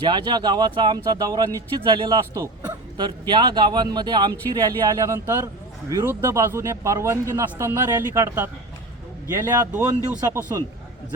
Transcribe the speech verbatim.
ज्या ज्या गावाचा आमचा दौरा निश्चित झालेला असतो तर त्या गावांमध्ये आमची रॅली आल्यानंतर विरुद्ध बाजूने परवानगी नसताना रॅली काढतात। गेल्या दोन दिवसापासून